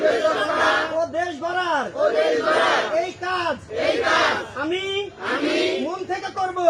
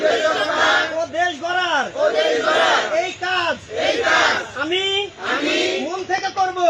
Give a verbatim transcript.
ও দেশ গড়ার এই কাজ আমি মন থেকে করব।